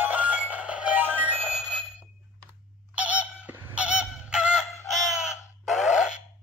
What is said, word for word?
(no speech)